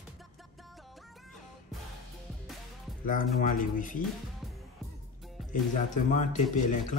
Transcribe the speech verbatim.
Là, nous allons les Wi-Fi. Exactement, T P Link.